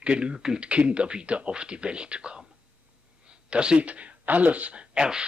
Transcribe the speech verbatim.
genügend Kinder wieder auf die Welt kommen. Das sind alles Erscheinungen,